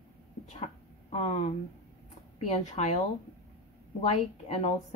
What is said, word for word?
um, being childlike and also